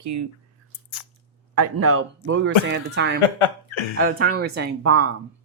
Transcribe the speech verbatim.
cute. I, no, what we were saying at the time, at the time we were saying bomb.